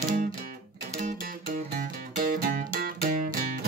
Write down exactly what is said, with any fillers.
(no speech)